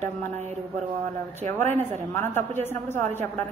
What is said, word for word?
మన ఇరుగు పొరుగు వాళ్ళు ఎవరైనా సరే మనం తప్పు చేసినప్పుడు సారీ చెప్పడానికి